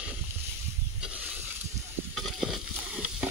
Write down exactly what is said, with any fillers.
(no speech)